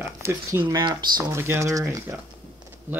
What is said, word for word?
About fifteen maps altogether. There you go.